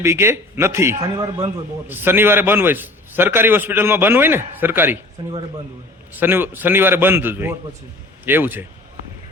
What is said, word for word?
બીકે નથી. શનિવારે બંધ હોય. શનિવારે બંધ હોય. સરકારી હોસ્પિટલમાં બંધ હોય ને? સરકારી શનિવારે બંધ હોય. શનિવારે બંધ જ હોય એવું છે.